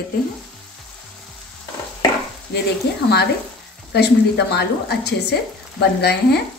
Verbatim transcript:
देते हैं। ये देखिए हमारे कश्मीरी दम आलू अच्छे से बन गए हैं।